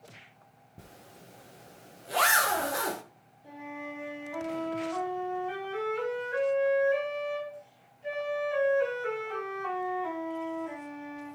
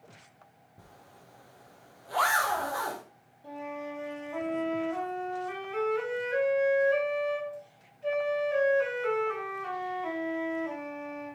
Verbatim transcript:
(no speech)